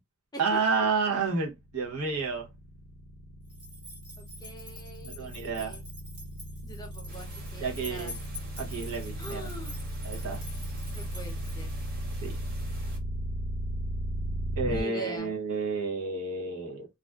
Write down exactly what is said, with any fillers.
Ah, Dios mío. Ok. No tengo ni idea. ok. Yo tampoco, así que Ya que nada. aquí, Levi, mira. Ahí está. No puede ser. Sí. Ni idea. Eh...